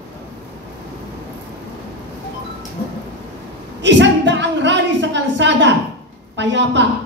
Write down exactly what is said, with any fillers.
Isang daang rally sa kalsada, payapa.